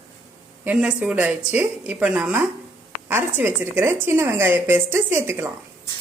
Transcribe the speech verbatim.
எண்ணெய் சூடாயிடுச்சு. இப்போ நாம அரைச்சி வச்சிருக்கிற சின்ன வெங்காய பேஸ்ட் சேர்த்துக்கலாம்.